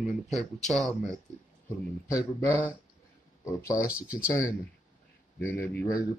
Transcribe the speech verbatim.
in the paper towel method. Put them in a paper bag or a plastic container. Then they'll be ready to